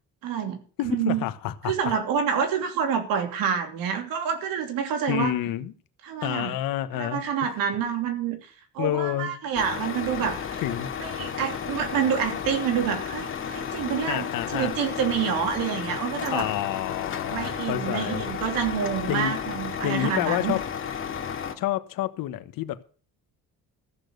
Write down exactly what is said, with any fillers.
อะไรเนี่ยมันคือสำหรับอ้นอะอ้นจะเป็นคนแบบปล่อยผ่านเงี้ยก็อ้นก็จะไม่เข้าใจอืว่ามทำไมอ่าอ่ะทำอ่าไมมันขนาดนั้นนะมันโอเมื่อเวอร์มากเลยอ่ะมันมันดูแบบถึงไม่แอคมันมันดู acting มันดูแบบเฮ้ยนี่จริงปะเนี่ยอ่าอ่าอ่าชีวิตจริงจะมีเหรออะไรอย่างเงี้ยอ้นก็จะอ๋อแบบไม่อินเข้าใจไม่อินก็จะงงอย่างมากอะไรอย่างนี้ขนาดนั้น แปลว่าชอบชอบชอบดูหนังที่แบบ